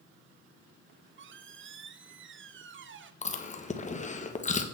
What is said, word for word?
(no speech)